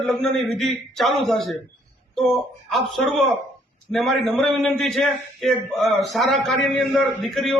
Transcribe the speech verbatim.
લગ્નની વિધિ ચાલુ થશે તો આપ સર્વ ને મારી નમ્ર વિનંતી છે કે સારા કાર્યની અંદર દીકરીઓ